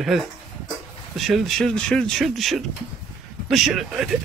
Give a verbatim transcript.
Hadi. Dışarı dışarı dışarı dışarı dışarı. Dışarı hadi.